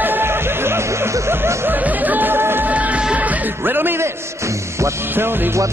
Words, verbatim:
Riddle me this. What, tell me what